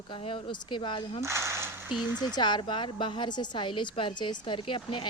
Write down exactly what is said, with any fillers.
का है और उसके बाद हम तीन से चार बार बाहर से साइलेज परचेज़ करके अपने